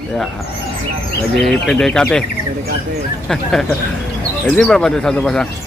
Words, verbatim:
Ya, lagi P D K T. P D K T. Ini berapa tuh satu pasang?